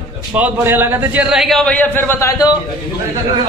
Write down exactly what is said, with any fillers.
बहुत बढ़िया लगा। तो चल रहेगा भैया, फिर बताए दो।